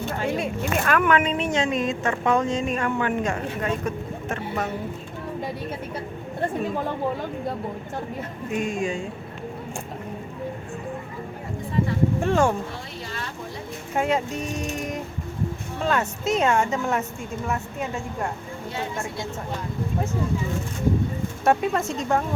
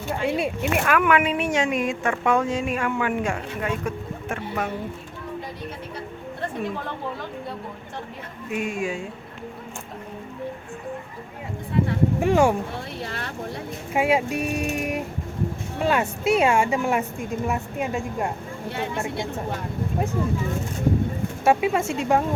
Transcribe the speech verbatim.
Nah, ini ini aman ininya nih, terpalnya ini aman, nggak nggak ikut terbang. Udah diikat-ikat, terus ini bolong-bolong juga bocor dia. Iya ya. Belum. Oh iya, boleh. Kayak di Melasti ya, ada Melasti, di Melasti ada juga ya, untuk tarik kecak. Oh sini. Tapi masih dibangun.